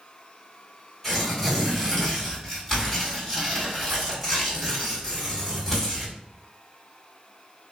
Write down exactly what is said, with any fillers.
(no speech)